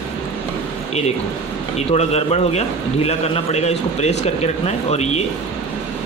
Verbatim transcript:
ये देखो ये थोड़ा गड़बड़ हो गया, ढीला करना पड़ेगा, इसको प्रेस करके रखना है और ये